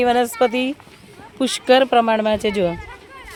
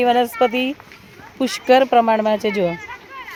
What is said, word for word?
વનસ્પતિ પુષ્કળ પ્રમાણમાં છે. જો